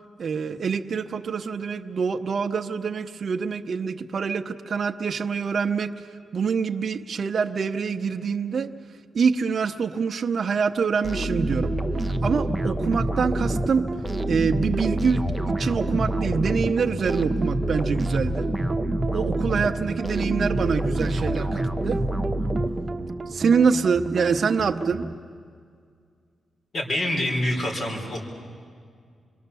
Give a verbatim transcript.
e, elektrik faturasını ödemek, doğalgaz ödemek, suyu ödemek, elindeki parayla kıt kanaatli yaşamayı öğrenmek, bunun gibi şeyler devreye girdiğinde iyi ki üniversite okumuşum ve hayatı öğrenmişim diyorum. Ama okumaktan kastım e, bir bilgi için okumak değil, deneyimler üzerine okumak bence güzeldi. O okul hayatındaki deneyimler bana güzel şeyler kattı. Senin nasıl, yani sen ne yaptın? Ya benim de en büyük hatam o